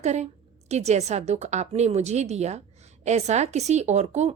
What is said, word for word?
करें कि जैसा दुख आपने मुझे दिया ऐसा किसी और को